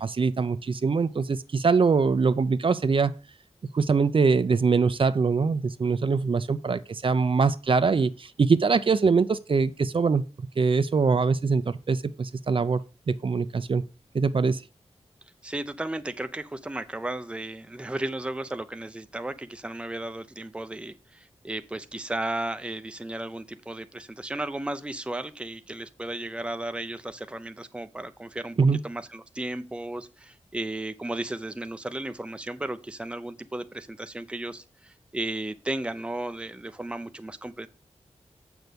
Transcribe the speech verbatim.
facilita muchísimo. Entonces, quizá lo lo complicado sería justamente desmenuzarlo, ¿no? Desmenuzar la información para que sea más clara y y quitar aquellos elementos que que sobran, porque eso a veces entorpece, pues, esta labor de comunicación, ¿qué te parece? Sí, totalmente. Creo que justo me acabas de de abrir los ojos a lo que necesitaba, que quizá no me había dado el tiempo de, eh, pues, quizá, eh, diseñar algún tipo de presentación, algo más visual que que les pueda llegar a dar a ellos las herramientas como para confiar un Ujú. poquito más en los tiempos, eh, como dices, desmenuzarle la información, pero quizá en algún tipo de presentación que ellos, eh, tengan, ¿no? De de forma mucho más compre